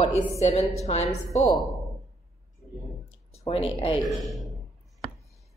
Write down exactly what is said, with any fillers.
What is seven times four? twenty-eight.